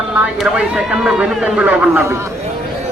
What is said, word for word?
ఇరవై సెకండ్లు వెనుకంజలో ఉన్నది.